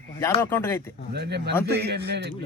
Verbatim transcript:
ಯಾರೋ ಅಕೌಂಟ್ಗೆ ಐತೆ ಅಂತೂ